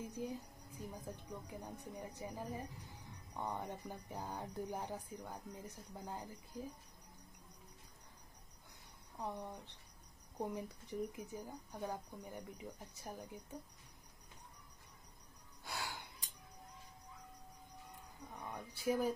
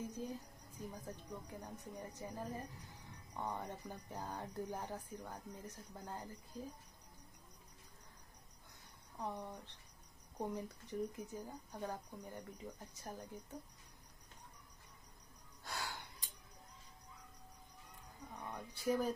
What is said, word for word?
लीजिए। सीमा सच ब्लॉग के नाम से मेरा चैनल है और अपना प्यार दुलार आशीर्वाद मेरे साथ बनाए रखिए और कमेंट जरूर कीजिएगा अगर आपको मेरा वीडियो अच्छा लगे तो। और छः बजे